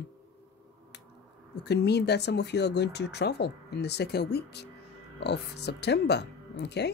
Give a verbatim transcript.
It could mean that some of you are going to travel in the second week of September. Okay,